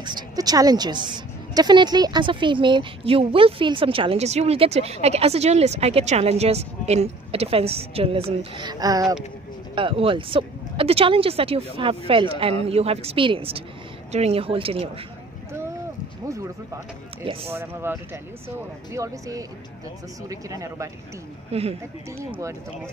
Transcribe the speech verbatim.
Next, the challenges. Definitely, as a female, you will feel some challenges. You will get to, like, as a journalist, I get challenges in a defense journalism uh, uh, world. So, uh, the challenges that you have felt and you have experienced during your whole tenure. The most beautiful part is yes. what I'm about to tell you. So, we always say it, it's a Surya Kiran aerobatic team. Mm-hmm. That team word is the most